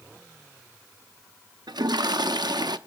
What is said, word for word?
(no speech)